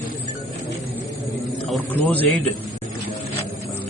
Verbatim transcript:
our close aid